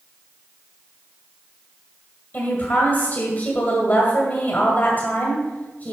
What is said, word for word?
And you promised to keep a little love for me all that time?